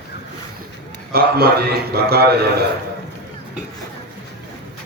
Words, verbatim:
Ahmadi Bakare Yada.